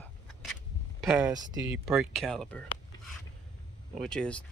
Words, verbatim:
past the brake caliper, which is